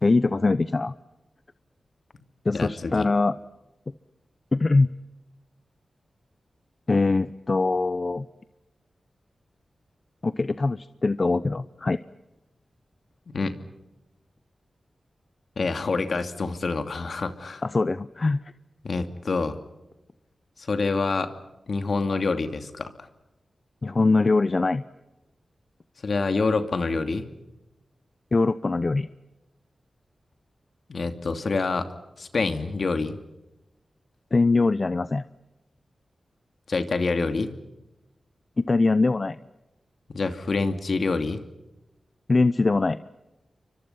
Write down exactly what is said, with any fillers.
え、いいとこ攻めてきたな。じゃあ、じゃあそした次。ら、えーっと、OK。え、多分知ってると思うけど。はい。うん。え、俺から質問するのか。あ、そうだよ。えっと、それは日本の料理ですか？日本の料理じゃない。それはヨーロッパの料理？ヨーロッパの料理。えっと、それはスペイン料理？スペイン料理じゃありません。じゃあイタリア料理？イタリアンでもない。じゃあフレンチ料理？フレンチでもない。